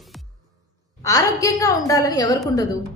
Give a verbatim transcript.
ఆరోగ్యంగా ఉండాలని ఎవరికి ఉండదు?